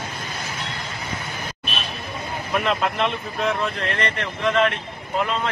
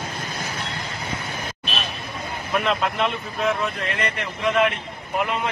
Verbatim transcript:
మొన్న పద్నాలుగు ఫిబ్రవరి రోజు ఏదైతే ఉగ్రదాడి పుల్వామా